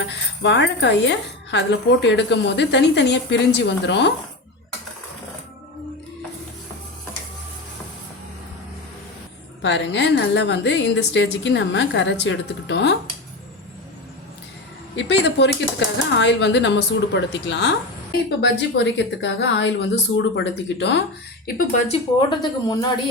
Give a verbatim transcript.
வாழைக்காயை அதில் போட்டு எடுக்கும் போது தனித்தனியாக பிரிஞ்சு வந்துடும். பாருங்கள், நல்லா வந்து இந்த ஸ்டேஜுக்கு நம்ம கரைச்சி எடுத்துக்கிட்டோம். இப்போ இதை பொரிக்கிறதுக்காக ஆயில் வந்து நம்ம சூடுபடுத்திக்கலாம். இப்போ பஜ்ஜி பொரிக்கிறதுக்காக ஆயில் வந்து சூடுபடுத்திக்கிட்டோம். இப்போ பஜ்ஜி போடுறதுக்கு முன்னாடி